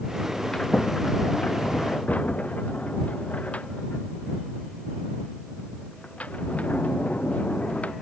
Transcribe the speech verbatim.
(no speech)